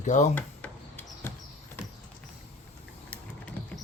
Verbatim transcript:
Go.